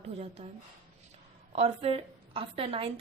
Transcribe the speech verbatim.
हो जाता है। और फिर आफ्टर नाइन्थ